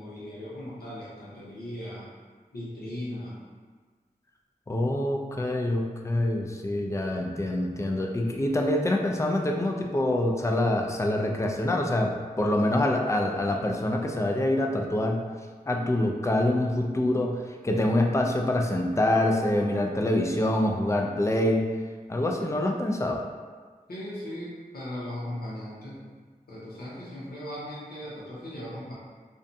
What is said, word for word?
mobiliario como tal, estantería, vitrina. Ok, ok, sí, ya entiendo, entiendo. Y, y también tienes pensado meter como tipo sala, sala recreacional, o sea, por lo menos a la, a la- a la persona que se vaya a ir a tatuar a tu local en un futuro, que tenga un espacio para sentarse, mirar televisión o jugar play, algo así, ¿no lo has pensado? Sí, sí, para los acompañantes. Porque tú sabes que siempre va gente a tatuarse y lleva acompañantes.